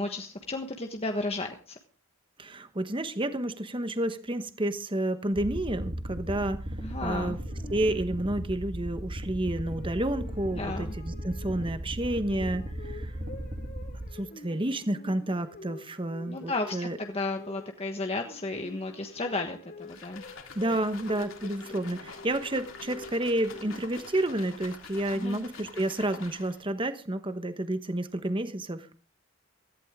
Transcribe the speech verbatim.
одиночество? В чем это для тебя выражается? Вот знаешь, я думаю, что всё началось, в принципе, с, э, пандемии, вот когда, а, Ага. все или многие люди ушли на удаленку, вот Да. эти дистанционное общение, отсутствие личных контактов, э, Ну да, у вот, всех э тогда была такая изоляция, и многие страдали от этого, да. Да, да, безусловно. Я вообще человек скорее интровертированный, то есть я не Мгм. могу сказать, что я сразу начала страдать, но когда это длится несколько месяцев